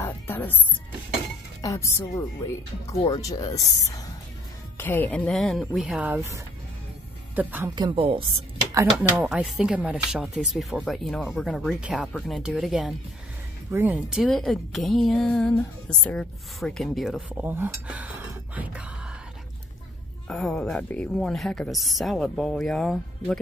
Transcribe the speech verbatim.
Uh, that is absolutely gorgeous. Okay, and then we have the pumpkin bowls. I don't know, I think I might have shot these before, but you know what, we're gonna recap, we're gonna do it again. We're gonna do it again, because they're freaking beautiful. Oh my God. Oh, that'd be one heck of a salad bowl, y'all. Look at